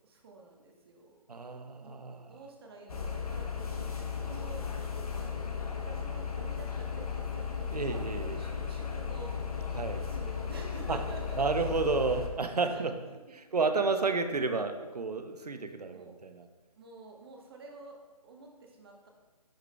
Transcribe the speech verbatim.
そうなんですよ。どどうしあたらいいのかなって、その、私も飛び出しちゃってるんですよ。あ。ええええええ。仕事はい。することあ、なるほど。あの、こう頭下げてれば、こう過ぎてくだろうみもたいな。うもうもうそれを思ってしまった